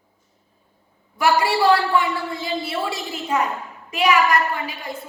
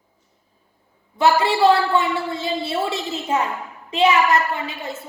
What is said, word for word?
વક્રીભવન કોણનું મૂલ્ય નેવું ડિગ્રી થાય તે આઘાત કોણને કહીશું?